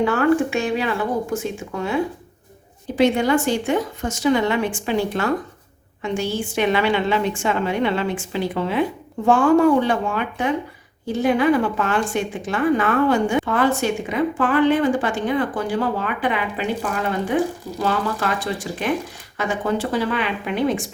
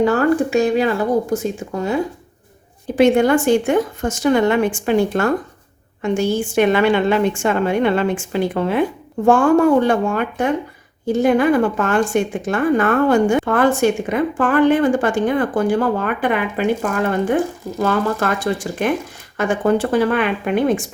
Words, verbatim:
நான்கு தேவையான அளவு உப்பு சேர்த்துக்கோங்க. இப்போ இதெல்லாம் சேர்த்து ஃபஸ்ட்டு நல்லா மிக்ஸ் பண்ணிக்கலாம். அந்த ஈஸ்ட் எல்லாமே நல்லா மிக்ஸ் ஆகிற மாதிரி நல்லா மிக்ஸ் பண்ணிக்கோங்க. வார்மாக உள்ள வாட்டர் இல்லைன்னா நம்ம பால் சேர்த்துக்கலாம். நான் வந்து பால் சேர்த்துக்கிறேன். பால்லே வந்து பார்த்திங்கன்னா நான் கொஞ்சமாக வாட்டர் ஆட் பண்ணி பாலை வந்து வார்மாக காய்ச்சி வச்சுருக்கேன். அதை கொஞ்சம் கொஞ்சமாக ஆட் பண்ணி மிக்ஸ்